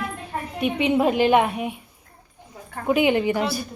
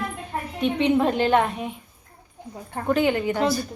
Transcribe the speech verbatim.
Tiffin भरलेला आहे. कुठे गेले विराज?